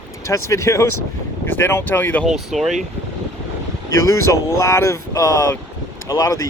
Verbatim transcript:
test videos, because they don't tell you the whole story. You lose a lot of uh, a lot of the